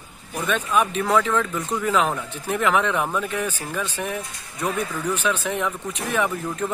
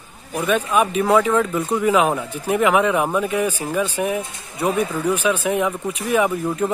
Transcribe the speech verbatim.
और गाइस आप डिमोटिवेट बिल्कुल भी ना होना, जितने भी हमारे रामबन के सिंगर्स हैं, जो भी प्रोड्यूसर्स हैं, या फिर कुछ भी आप यूट्यूबर